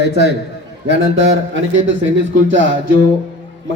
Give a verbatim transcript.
यानंतर अनिकेत सैनिक स्कूलचा जो